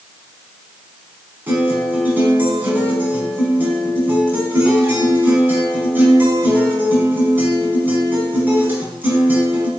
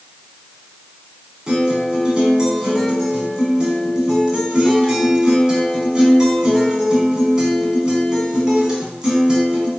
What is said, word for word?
(no speech)